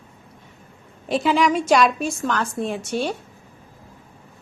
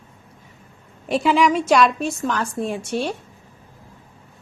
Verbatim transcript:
এখানে আমি চার পিস মাছ নিয়েছি।